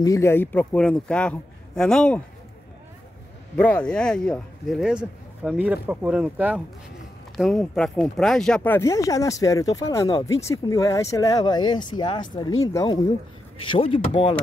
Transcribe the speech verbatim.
Família aí procurando carro, não é não? Brother, é aí, ó, beleza? Família procurando carro. Então, para comprar, já para viajar nas férias, eu tô falando, ó, vinte e cinco mil reais você leva esse Astra lindão, viu? Show de bola.